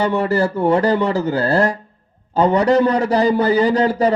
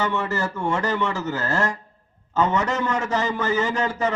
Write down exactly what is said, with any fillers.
ಮಾಡಿ ಅಥವಾ ಒಡೆ ಮಾಡಿದ್ರೆ ಆ ಒಡೆ ಮಾಡಿದ ಅಮ್ಮ ಏನ್ ಹೇಳ್ತಾರ